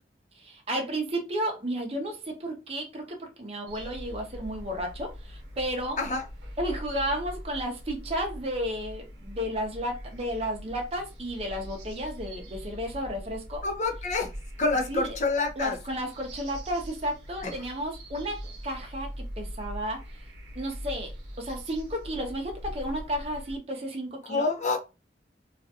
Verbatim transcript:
Al principio, mira, yo no sé por qué, creo que porque mi abuelo llegó a ser muy borracho, pero Ajá. eh, jugábamos con las fichas de, de, las lat- de las latas y de las botellas de, de cerveza o refresco. ¿Cómo crees? Con las Sí, las, corcholatas. con las corcholatas, exacto. Teníamos una caja que pesaba, no sé, o sea, cinco kilos. Imagínate para que una caja así pese cinco kilos. ¿Cómo?